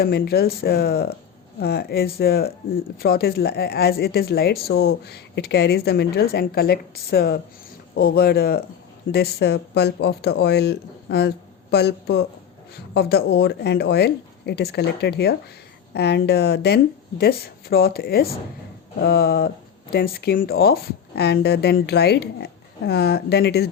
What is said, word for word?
the minerals uh, uh, is uh, froth is as it is light, so it carries the minerals and collects uh, over uh, this uh, pulp of the oil, uh, pulp uh, of the ore and oil. It is collected here, and uh, then this froth is uh, then skimmed off and uh, then dried. Uh, then it is